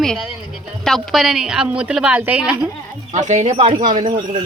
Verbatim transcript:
తప్పనని ఆ మూతలు పాలుతాయి.